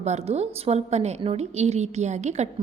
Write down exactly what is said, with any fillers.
ಬಾರ್ದು ಸ್ವಲ್ಪನೇ ನೋಡಿ ಈ ರೀತಿಯಾಗಿ ಕಟ್